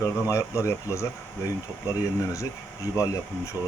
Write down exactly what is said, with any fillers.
Tekrardan ayaklar yapılacak ve yün topları yenilenecek. Ribal yapılmış olacak.